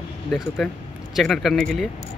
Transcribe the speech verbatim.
देख सकते हैं चेक नट करने के लिए।